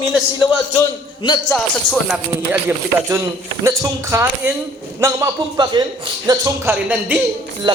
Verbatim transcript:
mina silawa chun na cha sa chu nak ni aliam tika chun na chung khar in nang ma pum pakin na chung khar in nan di